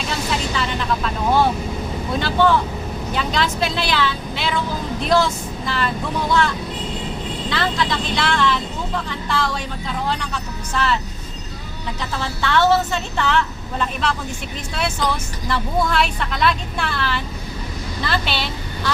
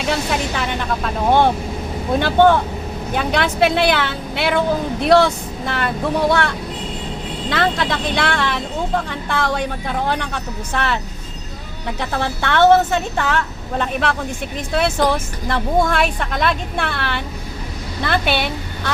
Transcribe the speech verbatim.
Ang salita na nakapaloob. Una po, yung gospel na yan, merong Diyos na gumawa ng kadakilaan upang ang tao ay magkaroon ng katubusan. Nagkatawan tao ang salita, walang iba kundi si Kristo Jesus, na buhay sa kalagitnaan natin